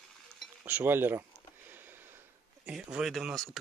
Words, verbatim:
шваллера. І вийде в нас